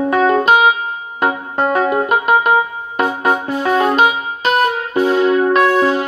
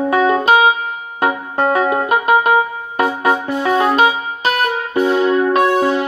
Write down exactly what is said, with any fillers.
(no speech)